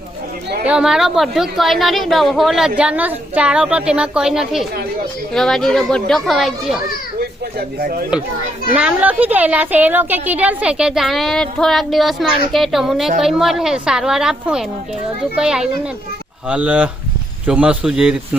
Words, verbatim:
અમારો બધું જ કોઈ નથી, હોલ હજારનો ચારો તો તેમાં કોઈ નથી. રવા દીધો બધો ખવાઈ ગયો. નામ લખી દેલા છે, એ લોકો કીધેલ છે કે જાણે થોડાક દિવસમાં એમ કે તમને કઈ મળે સારવાર આપવું, એમ કે હજુ કઈ આવ્યું નથી. હાલ ચોમાસું જે રીતના